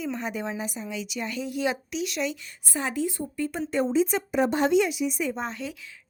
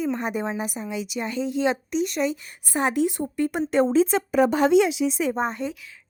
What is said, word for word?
महादेवांना सांगायची आहे. ही अतिशय साधी सोपी पण तेवढीच प्रभावी अशी सेवा आहे.